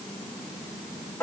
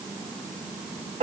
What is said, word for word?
(no speech)